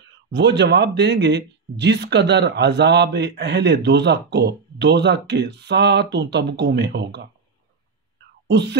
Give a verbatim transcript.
वो जवाब देंगे जिस कदर अजाब अहले दोज़ख को दोज़ख के सातों तबकों में होगा, उससे